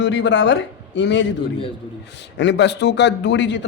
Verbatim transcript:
दूरी बराबर इमेज दूरी, यानी वस्तु का दूरी जितना